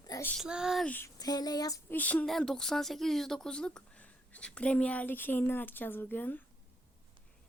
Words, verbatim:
Arkadaşlar T L yaz işinden doksan sekiz yüz dokuzluk Premier Lig şeyinden açacağız bugün.